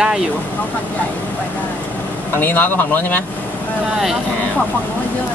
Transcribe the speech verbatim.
ได้อยู่เขาคันใหญ่ไปได้ฝั่งนี้น้อยกว่าฝั่งโน้นใช่ไหมใช่ฝั่งโน้นเยอะ